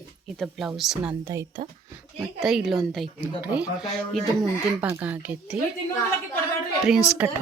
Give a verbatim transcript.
ಇದು ಬ್ಲೌಸ್ನ ಅಂದ ಐತೆ ಮತ್ತು ಇಲ್ಲೊಂದು ಐತೆ ನೋಡ್ರಿ. ಇದು ಮುಂದಿನ ಭಾಗ ಆಗೈತಿ. Prince cut